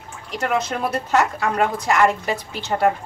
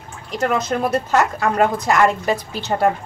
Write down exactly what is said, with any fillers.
এটা রসের মধ্যে থাক, আমরা হচ্ছে আরেক ব্যাচ পিঠাটা